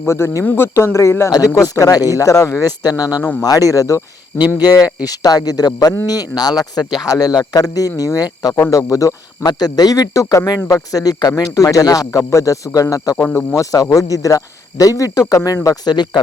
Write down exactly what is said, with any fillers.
ನಿಮ್ಗೂ ತೊಂದರೆ ಇಲ್ಲ, ಅದಕ್ಕೋಸ್ಕರ ಈ ತರ ವ್ಯವಸ್ಥೆನ ನಾನು ಮಾಡಿರೋದು. ನಿಮ್ಗೆ ಇಷ್ಟ ಆಗಿದ್ರೆ ಬನ್ನಿ, ನಾಲ್ಕು ಸತಿ ಹಾಲೆಲ್ಲ ಕರ್ದಿ ನೀವೇ ತಕೊಂಡೋಗ್ಬೋದು. ಮತ್ತೆ ದಯವಿಟ್ಟು ಕಮೆಂಟ್ ಬಾಕ್ಸ್ ಅಲ್ಲಿ ಕಮೆಂಟ್ ಮಾಡಿ, ಗಬ್ಬದ ಹಸುಗಳನ್ನ ತಕೊಂಡು ಮೋಸ ಹೋಗಿದ್ರ ದಯವಿಟ್ಟು ಕಮೆಂಟ್ ಬಾಕ್ಸ್ ಅಲ್ಲಿ